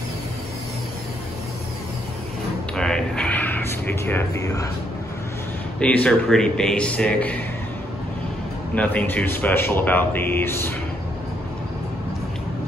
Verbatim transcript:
Alright, let's get a cat view. These are pretty basic. Nothing too special about these.